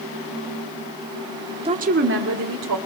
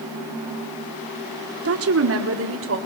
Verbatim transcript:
Don't you remember that you told